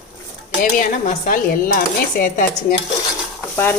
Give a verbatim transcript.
தேவையான மசால் எல்லாமே சேர்த்தாச்சுங்க. பாருங்கள்.